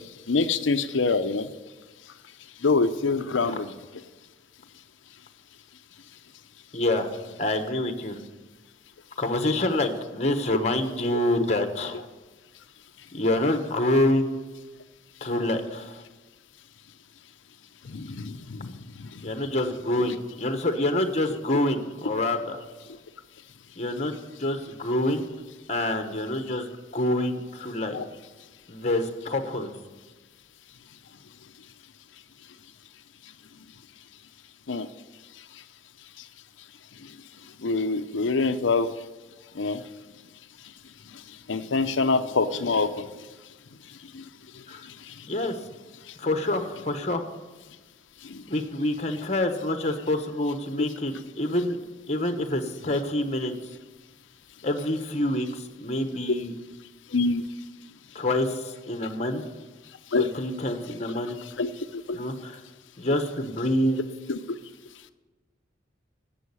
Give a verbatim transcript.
It makes things clearer, you know. Though it feels grounded. Yeah, I agree with you. Conversation like this remind you that you're not going through life. You're not just going. You're not, sorry, you're not just going, or rather, you're not just growing, and you're not just going through life. There's purpose. Hmm. We, we really need to have, you know, intentional talks more often. Yes, for sure, for sure. We, we can try as much as possible to make it, even even if it's thirty minutes, every few weeks, maybe twice in a month, or three times in a month, you know, just to breathe